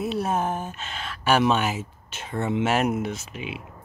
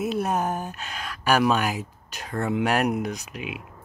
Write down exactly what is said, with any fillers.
Layla. Am I tremendously